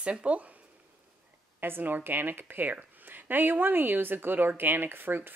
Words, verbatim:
simple as an organic pear. Now you want to use a good organic fruit